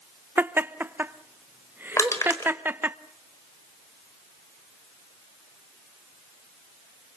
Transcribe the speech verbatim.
(no speech)